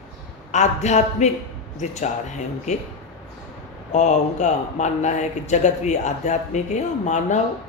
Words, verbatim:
आध्यात्मिक विचार हैं उनके, और उनका मानना है कि जगत भी आध्यात्मिक है और मानव